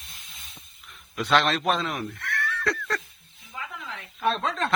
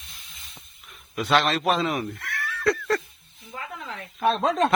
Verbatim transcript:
సగం అయిపోతూనే ఉంది.